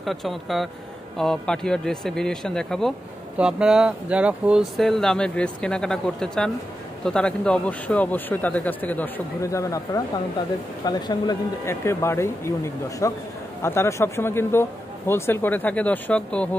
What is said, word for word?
চমৎকার party wear ড্রেসের variation দেখাবো। তো আপনারা যারা হোলসেল দামে ড্রেস কেনাকাটা করতে চান তো তারা কিন্তু অবশ্যই অবশ্যই তাদের কাছ থেকে দর্শক ঘুরে যাবেন আপনারা, কারণ তাদের কালেকশানগুলো কিন্তু একেবারেই ইউনিক দর্শক, আর তারা সবসময় কিন্তু হোলসেল করে থাকে দর্শক। তো